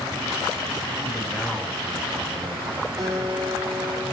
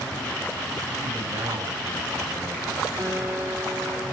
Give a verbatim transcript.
Legal.